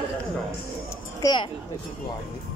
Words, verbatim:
Che è?